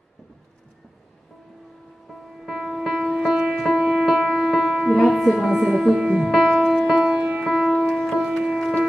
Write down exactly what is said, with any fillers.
Grazie, buonasera a tutti.